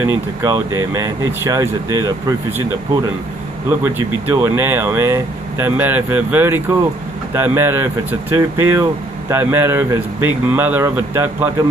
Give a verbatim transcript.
into gold there, man. It shows it there. The proof is in the pudding. Look what you be doing now, man. Don't matter if it's vertical, don't matter if it's a two peel, don't matter if it's big mother of a duck plucker